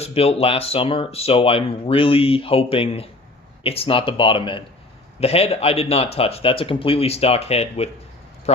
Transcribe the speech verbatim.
built last summer, so I'm really hoping it's not the bottom end. The head I did not touch. That's a completely stock head with